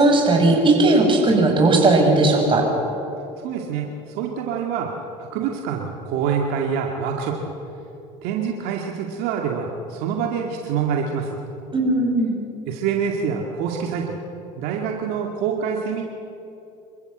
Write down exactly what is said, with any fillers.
したり、意見を聞くにはどうしたらいいんでしょうか？そうですね。そういった場合は、博物館の講演会やワークショップ、展示解説ツアーではその場で質問ができます。うん。エスエヌエス や公式サイト、大学の公開セミ